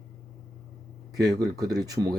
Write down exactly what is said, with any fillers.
계획을 그들이 주목했습니다.